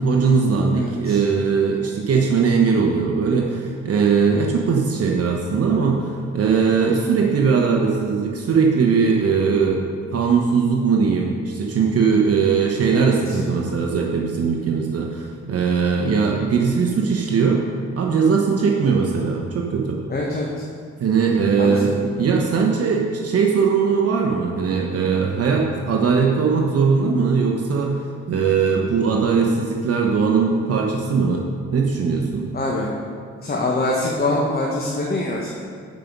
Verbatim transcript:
hocanızla bir, Evet. eee, işte, geçmene engel oluyor. Böyle, eee, ya, çok basit şeyler aslında ama, eee, sürekli bir adaletsizlik, sürekli bir, eee, kanunsuzluk mu diyeyim? İşte, çünkü, eee, şeyler de sıkıntı mesela özellikle bizim ülkemizde. Eee, ya, birisi bir suç işliyor, abi cezasını çekmiyor mesela. Çok kötü. Evet, evet. Hani, eee, Maalesef. ya, sence ş şey sorumluluğu var mı? Hani, eee, hayat adaletli olmak zorunda mı yoksa, eee, bu adaletsizlikler doğanın parçası mı? Ne düşünüyorsun? Abi, sen adaletsizlik doğanın parçası dedin ya mesela.